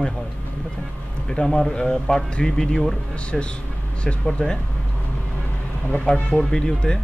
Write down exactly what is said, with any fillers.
হয় ঠিক আছে। এটা আমার পার্ট থ্রি ভিডিওর শেষ শেষ পর্যায়ে। আমরা পার্ট ফোর ভিডিওতে